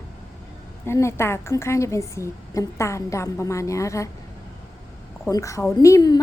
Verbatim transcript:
นั้นในตาข้างๆจะเป็นสีน้ำตาลดำประมาณนี้นะคะขนเขานิ่ม